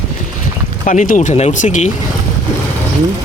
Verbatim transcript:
পানি তো উঠে না, উঠছে কি?